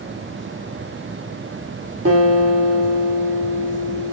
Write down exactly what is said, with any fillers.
(no speech)